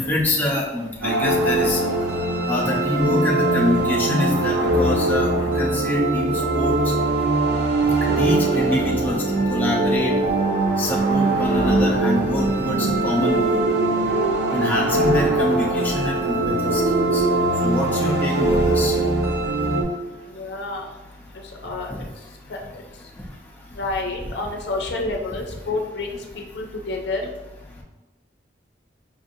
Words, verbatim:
It's, uh, I guess there is uh, the teamwork and the communication is there because uh, you can say team sports teach individuals to collaborate, support one another, and work towards a common goal, enhancing their communication and empathy skills. So, what's your take on this? Yeah, it's, uh, it's, it's right. On a social level, sport brings people together